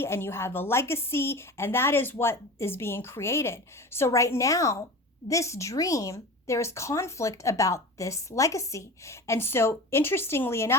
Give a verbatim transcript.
and you have a legacy, and that is what is being created. So right now, this dream, there is conflict about this legacy. And so interestingly enough,